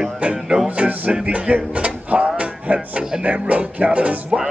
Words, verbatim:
The noses in the air, high hats and emerald counters.